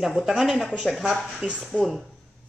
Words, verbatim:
Nabutangan na ko siya half teaspoon.